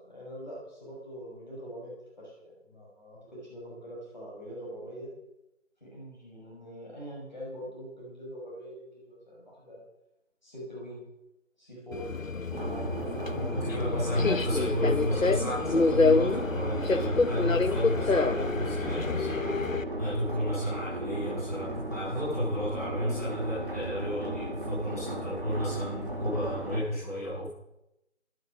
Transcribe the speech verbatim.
يعني لا، بس برضه مليون ربعمية كتير فشخ يعني، ما ما اعتقدش ان انا ممكن ادفع مليون ربعمية في ام جي يعني. ايا كان برضه ممكن مليون ربعمية دي تجيب لي مثلا واحدة سيتروين سي أربعة مثلا. Příští stanice Muzeum Přestup na linku C. هتكون مثلا عملية مثلا هتاخد تطبيقات عملية مثلا أداء رياضي، تفضل مثلا تكون مثلا كورة مريح شوية أو